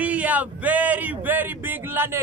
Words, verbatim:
We are very, very big land.